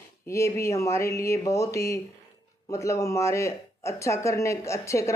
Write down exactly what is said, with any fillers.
ये भी हमारे लिए बहुत ही मतलब हमारे अच्छा करने अच्छे